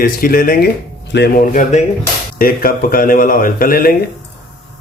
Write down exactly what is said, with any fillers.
इसकी ले लेंगे, फ्लेम ऑन कर देंगे। एक कप पकाने वाला ऑयल का ले लेंगे,